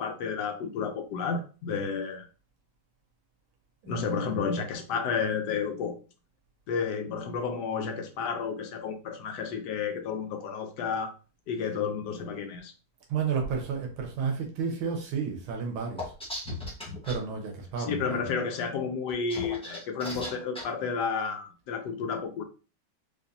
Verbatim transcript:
parte de la cultura popular, de, no sé, por ejemplo, Jack Sparrow, eh, de, de, por ejemplo, como Jack Sparrow, que sea como un personaje así que, que todo el mundo conozca y que todo el mundo sepa quién es. Bueno, los perso personajes ficticios sí, salen varios, pero no Jack Sparrow. Sí, pero me refiero a que sea como muy, que fueran parte de la, de la cultura popular.